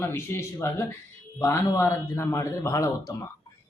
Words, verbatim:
ವಿಶೇಷವಾಗಿ ಭಾನುವಾರದ ದಿನ ಮಾಡಿದರೆ ಬಹಳ ಉತ್ತಮ.